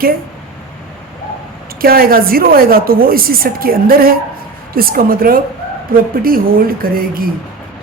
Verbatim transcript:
के क्या आएगा, ज़ीरो आएगा, तो वो इसी सेट के अंदर है, तो इसका मतलब प्रॉपर्टी होल्ड करेगी।